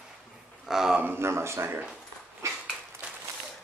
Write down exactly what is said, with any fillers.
Um, never mind, she's not here.